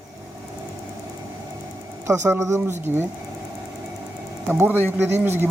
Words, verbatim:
tasarladığımız gibi, yani burada yüklediğimiz gibi